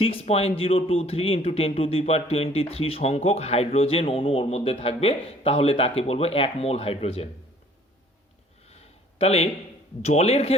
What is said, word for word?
Six point zero two three into ten to the power twenty three সংখ্যক hydrogen অণু ওর মধ্যে থাকবে, তাহলে তাকে বলবো এক মোল হাইড্রোজেন। তাহলে জলের ক্ষেত্রে